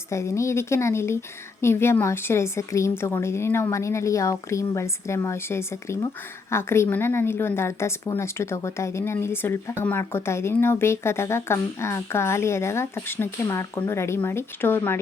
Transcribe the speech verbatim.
ಇದ್ದೀನಿ. ಇದಕ್ಕೆ ನಾನಿಲ್ಲಿ ನಿವ್ಯಾ ಮಾಯ್ಶ್ಚರೈಸರ್ ಕ್ರೀಮ್ ತೊಗೊಂಡಿದ್ದೀನಿ. ನಾವು ಮನೆಯಲ್ಲಿ ಯಾವ ಕ್ರೀಮ್ ಬಳಸಿದ್ರೆ ಮಾಯ್ಶ್ಚರೈಸರ್ ಕ್ರೀಮು ಆ ಕ್ರೀಮನ್ನು ನಾನಿಲ್ಲಿ ಒಂದು ಅರ್ಧ ಸ್ಪೂನಷ್ಟು ತೊಗೋತಾ ಇದ್ದೀನಿ. ನಾನಿಲ್ಲಿ ಸ್ವಲ್ಪ ಮಾಡ್ಕೋತಾ ಇದ್ದೀನಿ. ನಾವು ಬೇಕಾದಾಗ ಕಮ್ ಖಾಲಿ ಆದಾಗ ತಕ್ಷಣಕ್ಕೆ ಮಾಡಿಕೊಂಡು ರೆಡಿ ಮಾಡಿ ಸ್ಟೋರ್ ಮಾಡಿ